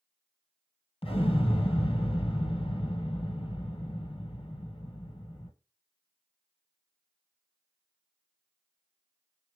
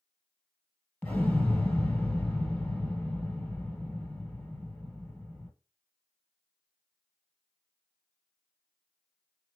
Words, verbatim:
(no speech)